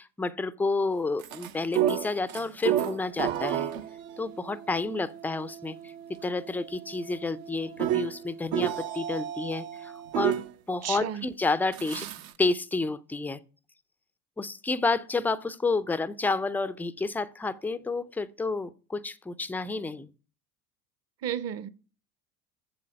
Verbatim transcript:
मटर को पहले पीसा जाता है और फिर भुना जाता है, तो बहुत टाइम लगता है उसमें। फिर तरह-तरह की चीज़ें डलती हैं, कभी उसमें धनिया पत्ती डलती है और अच्छा। बहुत ही ज़्यादा टेस्ट टेस्टी होती है। उसके बाद जब आप उसको गरम चावल और घी के साथ खाते हैं तो फिर तो कुछ पूछना ही नहीं। हुँ, हुँ।